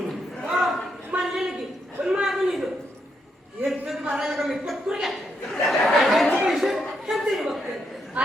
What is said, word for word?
म्हणले की पण मागून येतो एक तर भरायला का मी पत्कूर घ्या